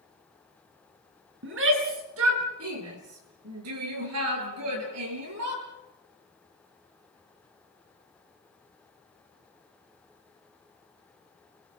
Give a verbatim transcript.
Mister Penis, do you have good aim?